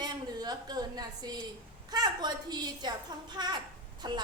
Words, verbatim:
แรงเหลือเกินน่ะสิข้ากลัวทีจะพังพลาด